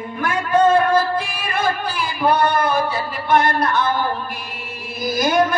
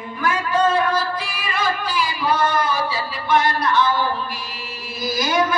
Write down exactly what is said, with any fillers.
मैं तो रुचि रुचि भोजन बनाऊंगी।